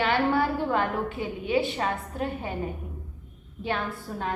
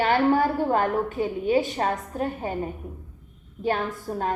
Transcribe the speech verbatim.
ज्ञान मार्ग वालों के लिए शास्त्र है नहीं, ज्ञान सुना